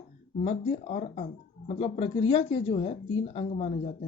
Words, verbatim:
मध्य और अंत, मतलब प्रक्रिया के जो है तीन अंग माने जाते हैं।